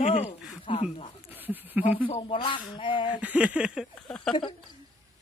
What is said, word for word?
ทำละออกทรงโบราณเอง